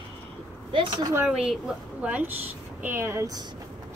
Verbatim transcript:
This is where we eat lunch, and